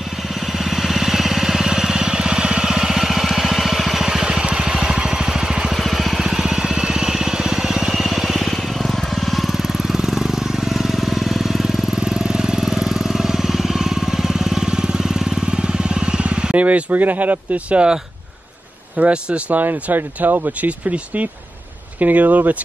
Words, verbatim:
Anyways, we're gonna head up this uh the rest of this line. It's hard to tell, but she's pretty steep. It's gonna get a little bit